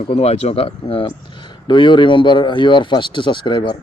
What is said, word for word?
നമുക്കൊന്ന് വായിച്ചു നോക്കാം. Do you remember your first subscriber?